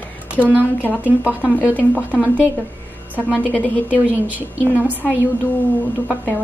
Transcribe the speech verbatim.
Que eu não, que ela tem porta, eu tenho porta-manteiga, só que a manteiga derreteu, gente, e não saiu do, do papel.